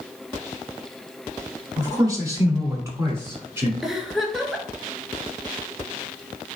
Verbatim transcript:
Of course, I've seen him like twice. She